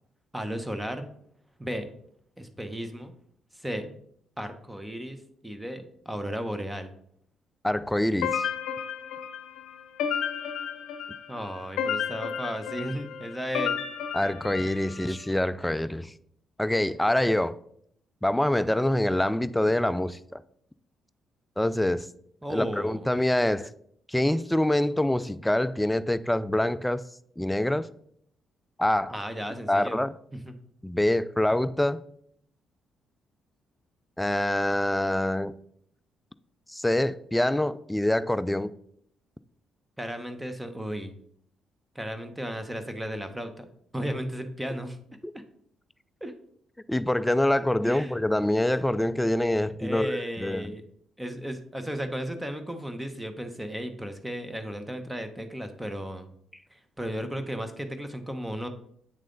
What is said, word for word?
Halo solar. B. Espejismo. C. Arco iris. Y D. Aurora boreal. Arco iris. Ay, pero estaba fácil. Esa es. Arco iris, sí, sí, arco iris. Ok, ahora yo. Vamos a meternos en el ámbito de la música. Entonces, la pregunta Oh. mía es, ¿qué instrumento musical tiene teclas blancas y negras? A, Ah, ya, sencillo. guitarra, B, flauta, ah, C, piano y D, acordeón. Claramente son. Uy. Claramente van a ser las teclas de la flauta. Obviamente es el piano. ¿Y por qué no el acordeón? Porque también hay acordeón que vienen en estilo de... de- Ey, es, es, o sea, con eso también me confundiste. Yo pensé, hey, pero es que el acordeón también trae teclas, pero, pero yo recuerdo que más que teclas son como unos